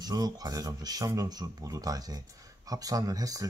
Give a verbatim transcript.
점수, 과제 점수, 시험 점수 모두 다 이제 합산을 했을